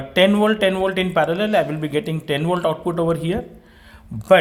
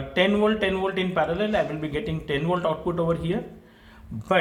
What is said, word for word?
ten volt, ten volt in parallel, I will be getting ten volt output over here. But